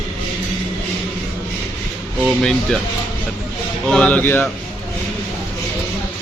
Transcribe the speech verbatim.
ও মেইনটা ও হলো গিয়া